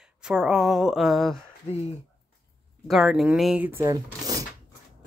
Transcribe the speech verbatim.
for all of the gardening needs. And